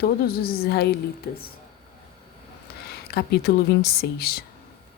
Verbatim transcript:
todos os israelitas. Capítulo vinte e seis.